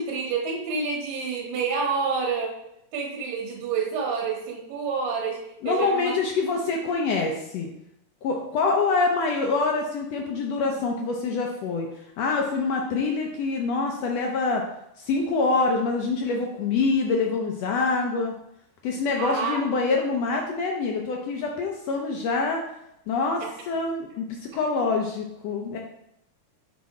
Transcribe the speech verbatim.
trilha. Tem trilha de meia hora, tem trilha de duas horas, cinco horas. Normalmente já... as que você conhece, qual é a maior assim, tempo de duração que você já foi? Ah, eu fui numa trilha que, nossa, leva cinco horas, mas a gente levou comida, levamos água. Porque esse negócio ah. de ir no banheiro no mato, né, amiga? Eu tô aqui já pensando já, nossa, um psicológico. É.